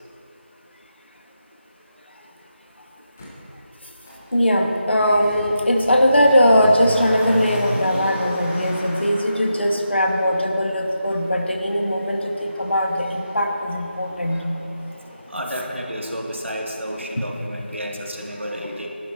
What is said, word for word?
Yeah, um, it's another, uh, just another layer of awareness, I guess. It's easy to just grab whatever looks good, but taking a moment to think about the impact is important. Uh, definitely. So, besides the ocean documentary and sustainable eating,